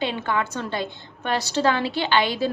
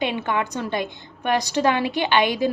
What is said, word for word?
Ten cards ఉంటాయి. First దానికి ఐదు